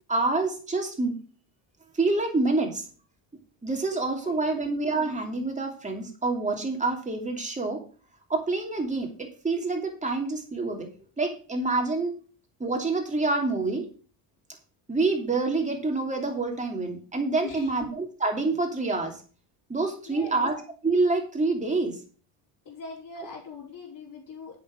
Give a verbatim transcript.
Hours just m- feel like minutes. This is also why when we are hanging with our friends or watching our favorite show or playing a game, it feels like the time just flew away. Like imagine watching a three hour movie, we barely get to know where the whole time went. And then imagine studying for three hours. Those three Yeah, hours exactly. feel like three days. Exactly, I totally agree with you.